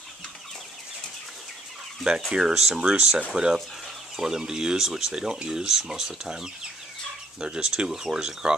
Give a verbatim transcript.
Back here are some roosts I put up for them to use, which they don't use most of the time. They're just two by fours across.